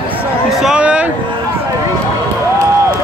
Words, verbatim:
You saw that?